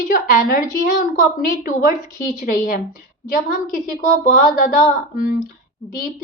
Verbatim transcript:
जो एनर्जी है उनको अपने टूवर्ड्स खींच रही है। जब हम किसी को बहुत ज़्यादा डीप